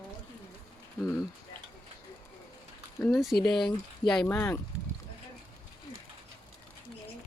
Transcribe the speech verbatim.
อืมมันนั่นสีแดงใหญ่มาก